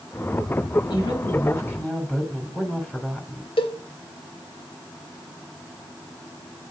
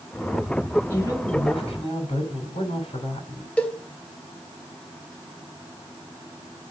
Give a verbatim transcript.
Even the original version was not forgotten.